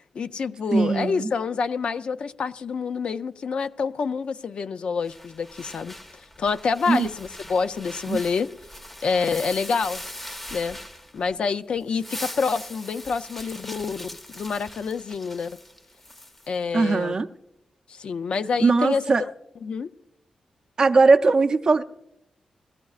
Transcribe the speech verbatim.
E, tipo, Sim. é isso, são uns animais de outras partes do mundo mesmo que não é tão comum você ver nos zoológicos daqui, sabe? Então até vale, se você gosta desse rolê, é, é legal, né? Mas aí tem... E fica próximo, bem próximo ali do, do Maracanãzinho, né? É, uhum. Sim, mas aí Nossa. tem essa... Uhum. Agora eu tô muito empolgada.